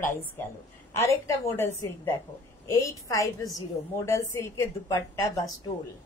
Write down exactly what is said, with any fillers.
Price গেল। আরেকটা model silk দেখো, এইট ফাইভ জিরো মডেল সিল্কের দুপাট্টা বা স্টোল।